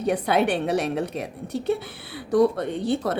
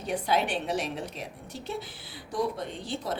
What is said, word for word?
या side angle angle कहते हैं, ठीक है। तो ये